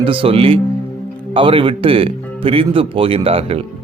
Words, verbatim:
என்று சொல்லி அவரை விட்டு பிரிந்து போகின்றார்கள்.